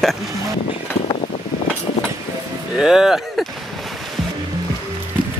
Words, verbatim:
Yeah.